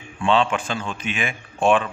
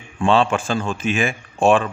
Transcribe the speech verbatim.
माँ प्रसन्न होती है और